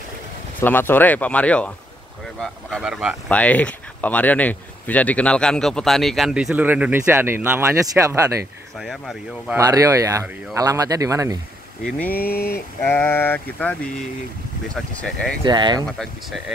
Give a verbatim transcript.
Selamat sore Pak Mario. Sore Pak, apa kabar Pak? Baik, Pak Mario nih bisa dikenalkan ke petani ikan di seluruh Indonesia nih. Namanya siapa nih? Saya Mario Pak. Mario ya. Mario. Alamatnya di mana nih? Ini uh, kita di Desa Ciseeng, Kecamatan Ciseeng.